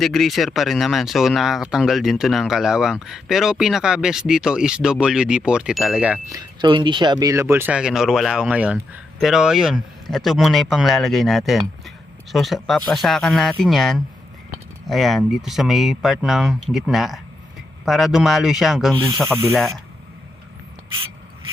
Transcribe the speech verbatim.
degreaser pa rin naman, so nakakatanggal din to ng kalawang. Pero pinaka best dito is W D forty talaga. So hindi siya available sa akin or wala ako ngayon. Pero ayun, ito muna yung panglalagay natin. So papasakan natin yan, ayan, dito sa may part ng gitna, para dumaloy siya hanggang dun sa kabila.